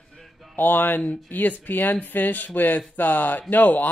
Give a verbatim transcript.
on E S P N finished with, uh, no,